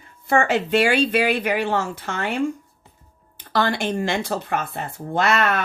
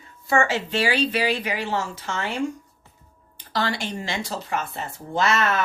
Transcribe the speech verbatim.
for a very, very, very long time on a mental process. Wow.